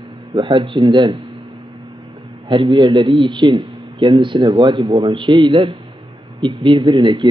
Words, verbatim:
ve haccinden her birerleri için kendisine vacip olan şeyler birbirine